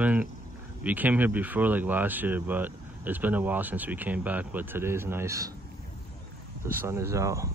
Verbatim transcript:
When we came here before, like last year, but it's been a while since we came back. But today's nice. The sun is out.